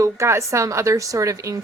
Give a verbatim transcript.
got some other sort of ink